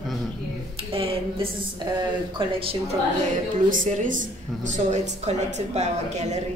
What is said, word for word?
Mm-hmm. And this is a collection from the Blue series, mm-hmm. so it's collected by our gallery.